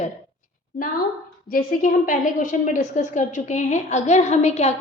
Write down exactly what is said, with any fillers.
now जैसे कि हम पहले क्वेश्चन में डिस्कस कर चुके हैं, अगर हमें क्या